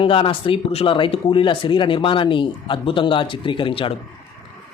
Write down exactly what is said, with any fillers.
తెలంగాణ స్త్రీ పురుషుల రైతు కూలీల శరీర నిర్మాణాన్ని అద్భుతంగా చిత్రీకరించాడు.